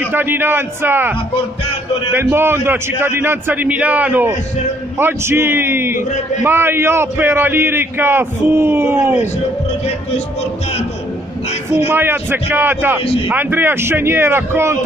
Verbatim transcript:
Cittadinanza del mondo, cittadinanza di Milano. Oggi mai opera lirica fu fu mai azzeccata. Andrea Chenier racconta